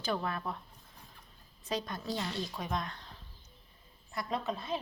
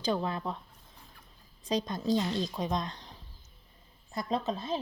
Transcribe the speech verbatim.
เจ้าว่าบ่ใส่ผักอีหยังอีกข่อยว่าผักเราก็หลาย